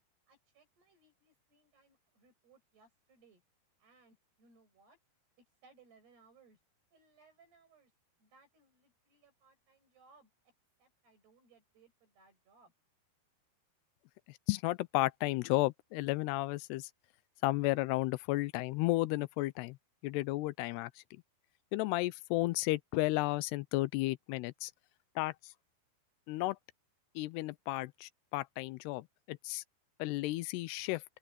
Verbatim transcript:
I checked my weekly screen time report yesterday, and you know what? It said eleven hours. eleven hours. That is literally a part time job, except I don't get paid for that job. It's not a part time job. eleven hours is somewhere around a full time, more than a full time. You did overtime actually. You know, my phone said twelve hours and thirty-eight minutes. That's not even a part part time job. It's a lazy shift.